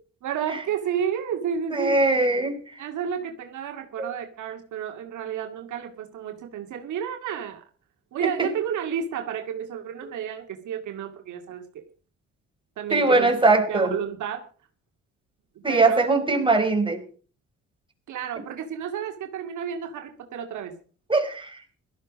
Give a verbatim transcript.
¿Verdad que sí? Sí, sí, sí. Sí. Eso es lo que tengo de recuerdo de Cars, pero en realidad nunca le he puesto mucha atención. Mira, voy a, yo tengo una lista para que mis sobrinos me digan que sí o que no, porque ya sabes que también sí, bueno, exacto. voluntad. Sí, pero haces un team Marinde. Claro, porque si no sabes que termino viendo Harry Potter otra vez.